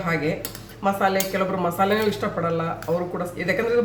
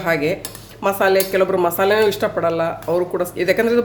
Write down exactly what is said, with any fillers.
ಹಾಗೆ ಮಸಾಲೆ ಕೆಲವೊಬ್ರು ಮಸಾಲೆನೂ ಇಷ್ಟಪಡಲ್ಲ ಅವರು ಕೂಡ, ಯಾಕಂದರೆ ಇದು